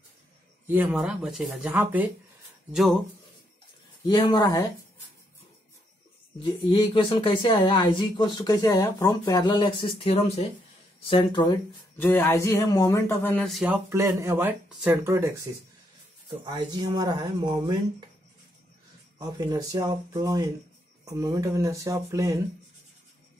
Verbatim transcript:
ये हमारा बचेगा, जहां पे जो ये हमारा है, ये इक्वेशन कैसे आया, आईजी इक्वल्स टू कैसे आया, फ्रॉम पैरेलल एक्सिस थ्योरम से सेंट्रोइड, जो ये आईजी है moment of inertia of plane about centroid axis. तो आईजी हमारा है moment of inertia of plane, moment of inertia of plane